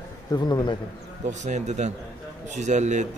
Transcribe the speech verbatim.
Telefon numaranı ayting. to'qson yettidan uch yuz ellik yetti